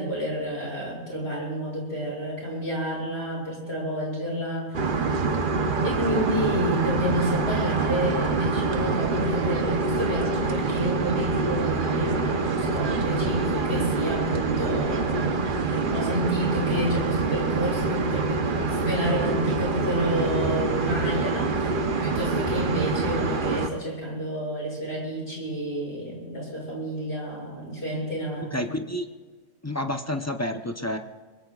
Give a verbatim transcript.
voler eh, trovare un modo per cambiarla, per stravolgerla e quindi dobbiamo sapere e decidono proprio di prendere questo viaggio perché io volevo scontrarci che sia appunto ho sentito che c'è questo percorso per svelare l'antico tesoro Maya piuttosto che invece uno che sta cercando le sue radici, la sua famiglia, i suoi antenati. Ok, quindi abbastanza aperto, cioè.